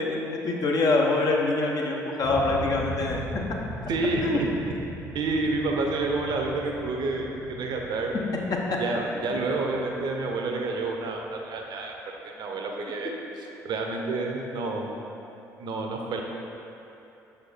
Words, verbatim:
Tu historia, vos eras el niño que yo empujaba prácticamente. Sí, y mi papá se ve como la luna que tuvo que, que rescatar. Ya, ya luego, obviamente, a mi abuela le cayó una, una regañada fuerte a mi abuela porque realmente no, no, no fue